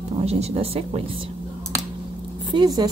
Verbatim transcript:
Então, a gente dá sequência. Fiz essa